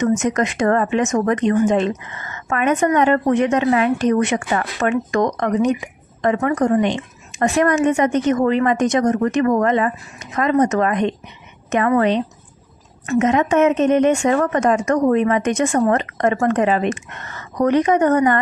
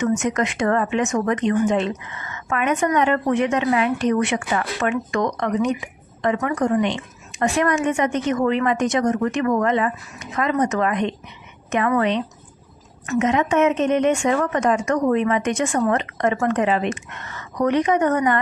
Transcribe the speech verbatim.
तुमचे कष्ट आपल्यासोबत घेऊन जाईल. पाण्याचा नारळ पूजेदरम्यान ठेवू शकता, पण तो अग्नीत अर्पण करू नये. असे मानले जाते की होळी मातेच्या घरगुती भोगाला फार महत्त्व आहे. त्यामुळे घरात तयार केलेले सर्व पदार्थ होळी मातेच्या समोर अर्पण करावेत. होलिका दहनात